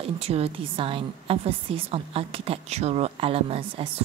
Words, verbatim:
Interior design emphasis on architectural elements as